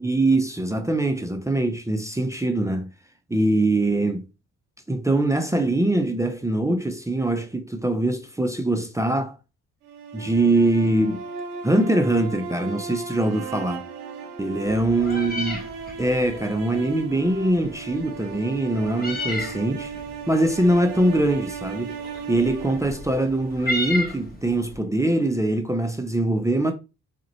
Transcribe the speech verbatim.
Isso, exatamente, exatamente, nesse sentido, né? E então nessa linha de Death Note, assim, eu acho que tu talvez tu fosse gostar de Hunter x Hunter, cara. Não sei se tu já ouviu falar. Ele é um. É, cara, é um anime bem antigo também, não é muito recente, mas esse não é tão grande, sabe? E ele conta a história do, do menino que tem os poderes, aí ele começa a desenvolver, mas